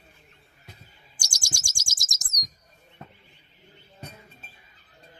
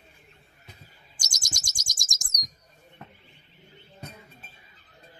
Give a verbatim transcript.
(no speech)